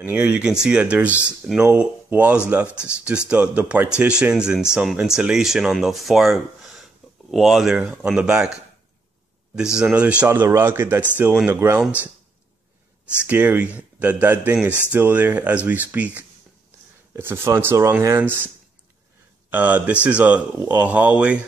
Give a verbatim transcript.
And here you can see that there's no walls left. It's just the, the partitions and some insulation on the far wall there on the back. This is another shot of the rocket that's still in the ground. Scary that that thing is still there as we speak. If it fell into the wrong hands. Uh, this is a, a hallway